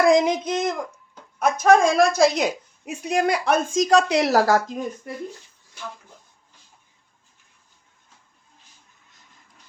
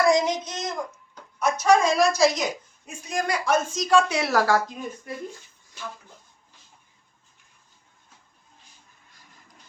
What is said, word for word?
रहने की अच्छा रहना चाहिए, इसलिए मैं अलसी का तेल लगाती हूँ इस पे भी।